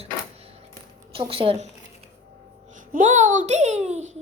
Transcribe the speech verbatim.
Çok severim. Moldy.